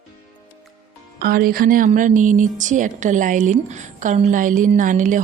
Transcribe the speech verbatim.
আর এখানে আমরা নিয়ে নিচ্ছি একটা লাইলিন, কারণ লাইলিন না নিলে